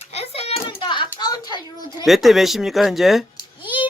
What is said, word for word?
했으려면 더 아까운 차지로 드릴 몇 대 몇입니까 현재? 이